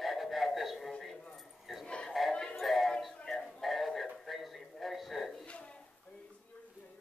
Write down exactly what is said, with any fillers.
about this movie is the talking dogs and all their crazy voices.